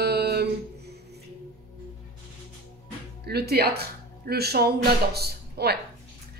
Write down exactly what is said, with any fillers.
euh, le théâtre, le chant ou la danse. Ouais.